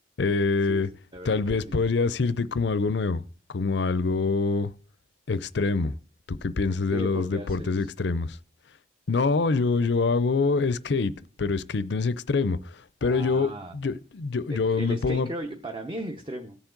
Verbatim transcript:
Eh, tal vez podrías irte como algo nuevo, como algo extremo. ¿Tú qué piensas de ¿Qué los deporte deportes haces? extremos? No, yo, yo hago skate, pero skate no es extremo. Pero yo, Ah, yo, yo, el, yo me el skate pongo, creo yo- para mí es extremo.